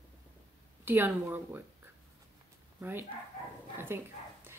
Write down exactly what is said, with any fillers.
Dionne Warwick, right? I think.